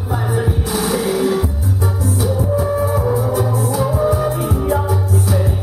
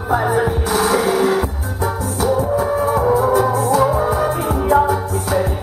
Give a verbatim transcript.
(no speech)